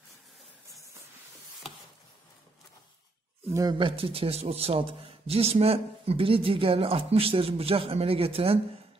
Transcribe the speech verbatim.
Növbəti test otuz altı. Cismə biri digərini altmış dərəcə bucaq əmələ gətirən